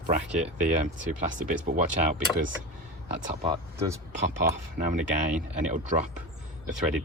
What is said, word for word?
bracket, the um, two plastic bits, but watch out because that top part does pop off now and again and it'll drop the threaded